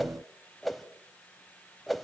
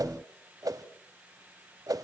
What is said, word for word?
(no speech)